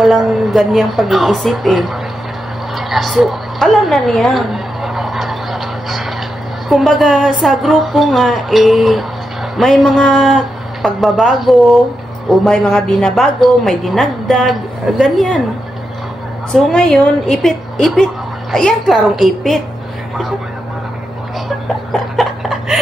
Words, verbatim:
Walang ganyang pag-iisip eh. So, alam na niya. Kumbaga, sa grupo nga, eh, may mga pagbabago, o may mga binabago, may dinagdag, ganyan. So, ngayon, ipit, ipit, ayan, klarong ipit.